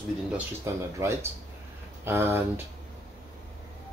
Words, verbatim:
to be the industry standard, right? And